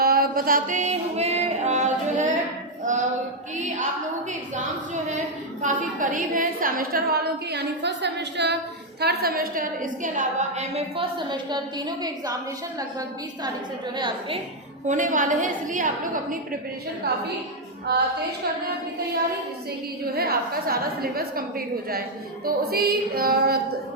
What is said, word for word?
बताते हुए जो है कि आप लोगों के एग्ज़ाम्स जो है काफ़ी करीब हैं सेमेस्टर वालों के, यानी फर्स्ट सेमेस्टर, थर्ड सेमेस्टर, इसके अलावा एमए फर्स्ट सेमेस्टर, तीनों के एग्जामिनेशन लगभग बीस तारीख से जो है आपके होने वाले हैं। इसलिए आप लोग अपनी प्रिपरेशन काफ़ी तेज कर रहे हैं अपनी तैयारी, जिससे कि जो है आपका सारा सिलेबस कंप्लीट हो जाए। तो उसी